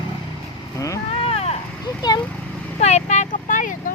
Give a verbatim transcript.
พี่เกมปล่อยปลากระเป้าอยู่ตรง